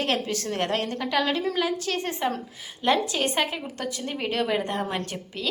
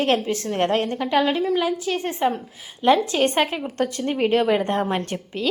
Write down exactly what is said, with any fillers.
కనిపిస్తుంది కదా, ఎందుకంటే ఆల్రెడీ మేము లంచ్ చేసేసాం. లంచ్ చేశాకే గుర్తొచ్చింది వీడియో పెడదామని చెప్పి.